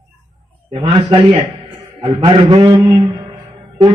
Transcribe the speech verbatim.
Jemaah sekalian, almarhum